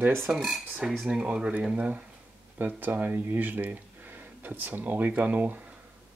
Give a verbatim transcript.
There's some seasoning already in there, but I usually put some oregano